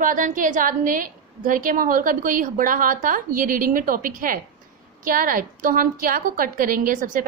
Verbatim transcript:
प्रावधान के आजाद ने घर के माहौल का भी कोई बड़ा हाथ था, ये रीडिंग में टॉपिक है। क्या राइट, तो हम क्या को कट करेंगे सबसे